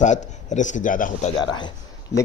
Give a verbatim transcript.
साथ रिस्क ज़्यादा होता जा रहा है।